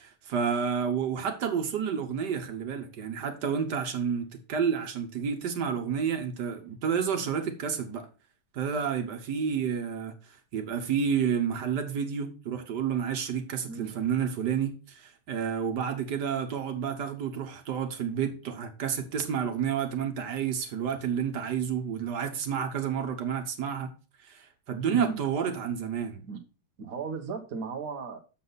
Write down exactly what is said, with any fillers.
ف و- وحتى الوصول للأغنية خلي بالك، يعني حتى وانت عشان تتكلم عشان تجي تسمع الأغنية، انت ابتدى يظهر شرايط الكاسيت بقى، ابتدى يبقى فيه يبقى فيه محلات فيديو تروح تقول له انا عايز شريط كاسيت للفنان الفلاني. آه وبعد كده تقعد بقى تاخده وتروح تقعد في البيت، تروح على الكاسيت تسمع الأغنية وقت ما انت عايز، في الوقت اللي انت عايزه، ولو عايز تسمعها كذا مرة كمان هتسمعها. فالدنيا اتطورت عن زمان. ما هو بالظبط، ما هو